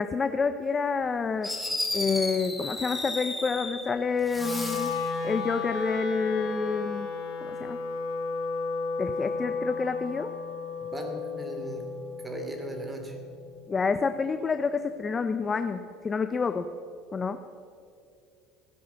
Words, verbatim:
Encima creo que era... Eh, ¿Cómo se llama esa película donde sale el Joker del... ¿Cómo se llama? Del Hester, creo que el apellido. Batman, el Caballero de la Noche. Ya, esa película creo que se estrenó el mismo año, si no me equivoco, ¿o no?